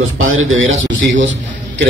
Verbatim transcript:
Los padres de ver a sus hijos crecer.